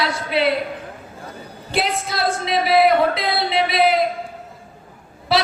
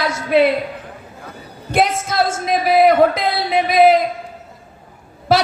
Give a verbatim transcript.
আসবে, guest house নেবে, hotel নেবে,